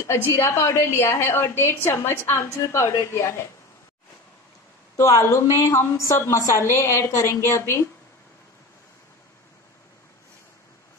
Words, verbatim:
जीरा पाउडर लिया है और डेढ़ चम्मच आमचूर पाउडर लिया है। तो आलू में हम सब मसाले ऐड करेंगे अभी।